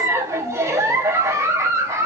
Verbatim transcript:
(no speech)